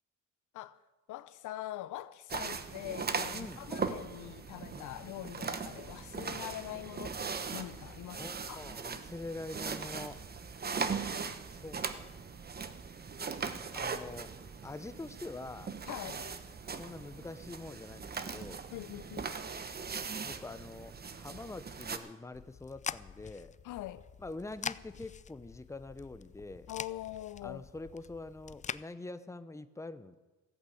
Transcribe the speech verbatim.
あ、脇さん、脇さんって今までに食べた料理とかで忘れられないものって何かありますか？忘れられないもの、そうあの味としては、はい、そんな難しいものじゃないんですけど僕あの浜松で生まれて育ったんで、はい、まあ、うなぎって結構身近な料理で、あのそれこそあのうなぎ屋さんもいっぱいあるの